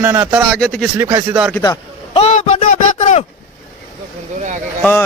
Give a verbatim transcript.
ना ना तर आगे तक स्लिप खाई सीधा और किता ओ बंदो बैक करो।